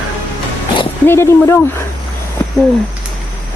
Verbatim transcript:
Ini dari Mudong. Hmm.